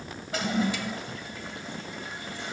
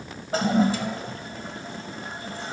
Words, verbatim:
(no speech)